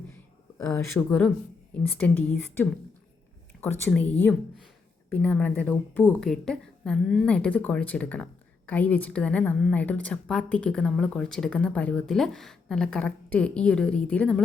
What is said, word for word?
ഷുഗറും ഇൻസ്റ്റൻറ്റ് ഈസ്റ്റും കുറച്ച് നെയ്യും പിന്നെ നമ്മളെന്താ ഉപ്പും ഒക്കെ ഇട്ട് നന്നായിട്ട് ഇത് കുഴച്ചെടുക്കണം. കൈ വെച്ചിട്ട് തന്നെ നന്നായിട്ട് ഒരു ചപ്പാത്തിക്കൊക്കെ നമ്മൾ കുഴച്ചെടുക്കുന്ന പരുവത്തിൽ നല്ല കറക്റ്റ് ഈ ഒരു രീതിയിൽ നമ്മൾ